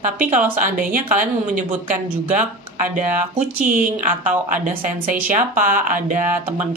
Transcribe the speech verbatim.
Tapi kalau seandainya kalian mau menyebutkan juga ada kucing, atau ada sensei siapa, ada teman